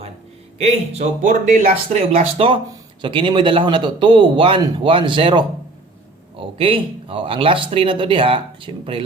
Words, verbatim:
Okay, so four D last three og last two. So kini mo dalahon nato two one one zero. Okay? Oh, ang last three na to diha, syempre